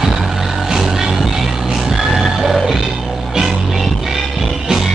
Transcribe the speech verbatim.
(no speech)